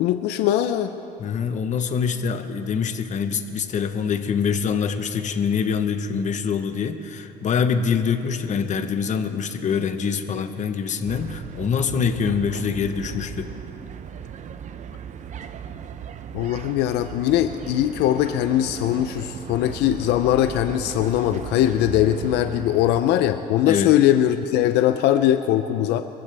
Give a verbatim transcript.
Unutmuşum ha. Aha, ondan sonra işte demiştik hani biz biz telefonda iki bin beş yüz anlaşmıştık, şimdi niye bir anda üç bin beş yüz oldu diye. Bayağı bir dil dökmüştük, hani derdimizi anlatmıştık, öğrenciyiz falan filan gibisinden. Ondan sonra iki bin beş yüze geri düşmüştü. Allah'ım ya Rabbim, yine iyi ki orada kendimizi savunmuşuz. Sonraki zamlarda kendimizi savunamadık. Hayır, bir de devletin verdiği bir oran var ya. Onu da Evet. söyleyemiyoruz bizi evden atar diye korkumuza.